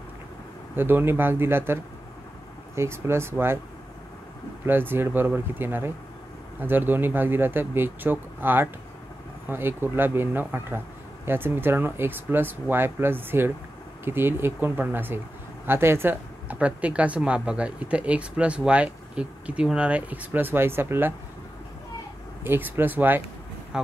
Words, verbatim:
जर दोन्ही भाग दिला तर x plus y plus Z बरोबर किती येणार आहे. जर दोन्ही भाग दिला तर बेचोक आठ एक उरला ब्याण्णव अठरा. याचं मित्रांनो x plus y plus Z किती येईल एकोणपन्नास येईल. आता याचं प्रत्येकाचं माप बघा. इथं एक्स प्लस वाय एक किती होणार आहे. एक्स प्लस वायचं आपल्याला एक्स प्लस वाय